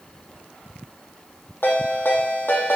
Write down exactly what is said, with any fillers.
(no speech)